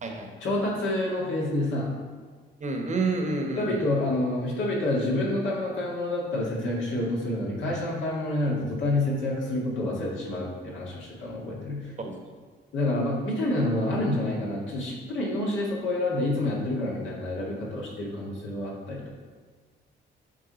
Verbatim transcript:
はいはい。調達のフェーズでさ、うん、うん、うん、うん、うん。人々、あの、人々は自分のための買い物だったら節約しようとするのに、会社の買い物になると途端に節約することを忘れてしまうっていう話をしてたのを覚えてる。そうですね。だから、まあ、みたいなのはあるんじゃないかな。ちょっとシンプルに脳死でそこを選んで、いつもやってるからみたいな選び方をしている可能性はあったりとか。